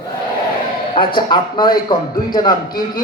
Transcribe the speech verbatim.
আচ্ছা আপনারাই কোন দুইটা নাম কি কি?